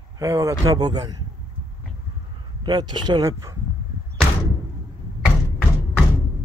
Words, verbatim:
Evo ga tobogan. Eto što je lepo.